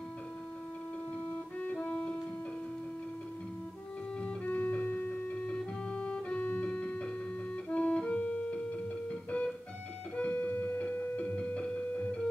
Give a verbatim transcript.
(no speech)